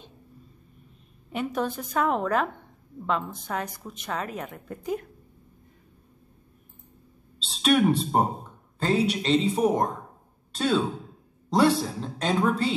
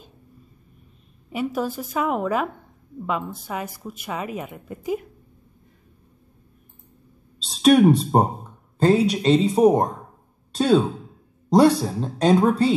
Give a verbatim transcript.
Entonces ahora vamos a escuchar y a repetir. Student's Book, page eighty-four. two. Listen and repeat.